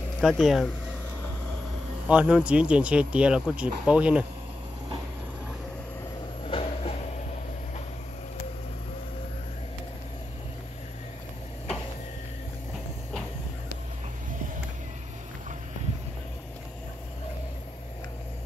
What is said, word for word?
cái tiền ở nông chỉ tiền chơi tiền là có chỉ bao nhiêu này